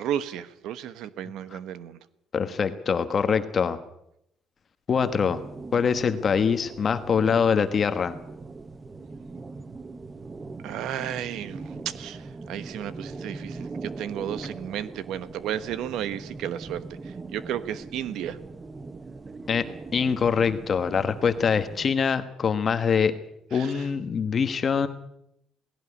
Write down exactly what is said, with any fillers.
Rusia. Rusia es el país más grande del mundo. Perfecto, correcto. Cuatro. ¿Cuál es el país más poblado de la Tierra? Ay, ahí sí me la pusiste difícil. Yo tengo dos en mente. Bueno, te voy a decir uno y sí que la suerte. Yo creo que es India. Eh, incorrecto. La respuesta es China con más de un billón